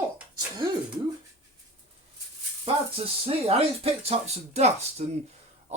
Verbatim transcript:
Not too bad to see. I think it's picked up some dust, and